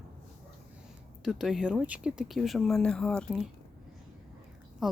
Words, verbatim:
Тут огірочки такі вже в мене гарні.